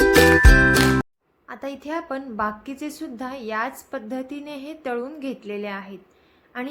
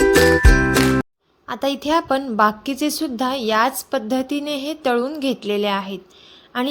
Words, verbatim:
आता इथे आपण बाकीचे सुद्धा याच पद्धतीने हे तळून घेतलेले आहेत.